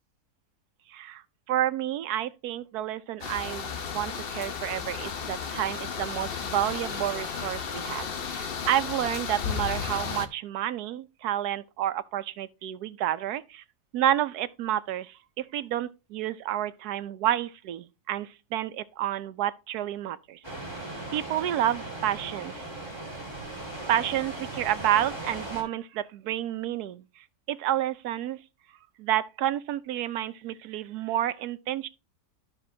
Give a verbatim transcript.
For me, I think the lesson I want to carry forever is that time is the most valuable resource we have. I've learned that no matter how much money, talent, or opportunity we gather, none of it matters if we don't use our time wisely and spend it on what truly matters. People we love, passions, passions we care about, and moments that bring meaning. It's a lesson that constantly reminds me to live more intentionally